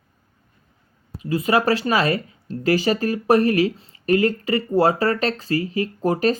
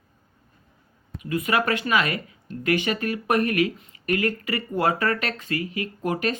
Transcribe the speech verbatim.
दुसरा प्रश्न आहे, देशातील पहिली इलेक्ट्रिक वॉटर टॅक्सी ही कोठे